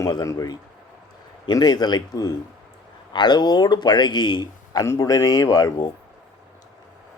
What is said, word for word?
அதன் வழி. இன்றைய தலைப்பு, அளவோடு பழகி அன்புடனே வாழ்வோம்.